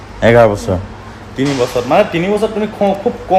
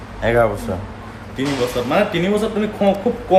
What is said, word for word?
এগারো বছর, তিনি বছর মানে তিনি বছর তুমি খুব